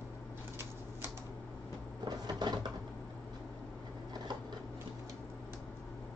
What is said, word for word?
(no speech)